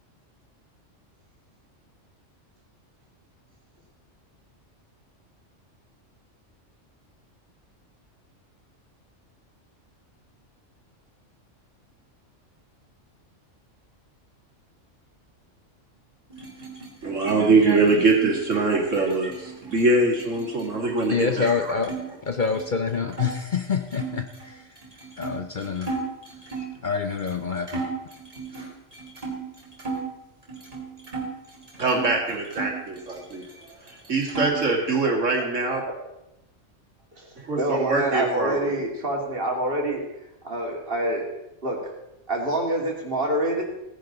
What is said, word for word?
Well, I don't think we're gonna get this tonight, fellas. B A, show him something. I don't think we're gonna yeah, get that's this. How I, that's what I was telling him. I was telling him. I already knew that was gonna happen. Come back and attack this, I think. He's trying to do it right now. It's no, working I've already, trust me, I've already, uh, I, look, as long as it's moderated,